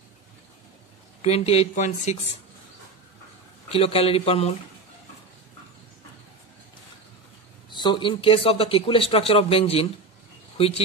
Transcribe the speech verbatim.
twenty-eight point six kilocalorie per mole. So in case of the Kekulé structure of benzene, which